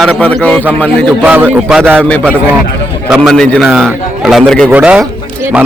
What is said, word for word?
పథకం సంబంధించి ఉపాధి ఉపాధి హామీ పథకం సంబంధించిన వాళ్ళందరికీ కూడా మన